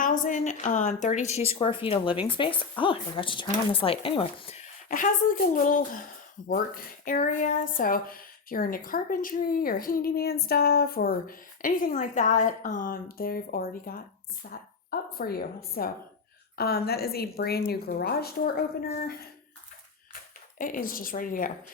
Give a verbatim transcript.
one thousand thirty-two square feet of living space. Oh, I forgot to turn on this light. Anyway, it has like a little work area. So if you're into carpentry or handyman stuff or anything like that, um, they've already got set up for you. So um, that is a brand new garage door opener. It is just ready to go.